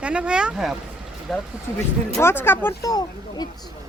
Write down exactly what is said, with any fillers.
তাই না ভাইয়া? হ্যাঁ, যারা কিছু বেশি দিন গজ কাপড় তো